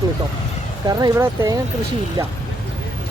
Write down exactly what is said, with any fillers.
കേട്ടോ, കാരണം ഇവിടെ തേങ്ങ കൃഷിയില്ല.